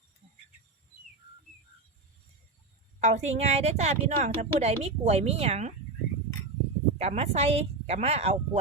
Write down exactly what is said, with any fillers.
เอาทีง่ายได้จ้าพี่น้องถ้าผู้ใดมีกล้วยมีหยังกลับมาใส่กลับมาเอากล้วย